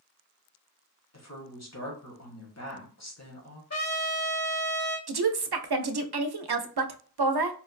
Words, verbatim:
The fur was darker on their backs than on... Did you expect them to do anything else but bother?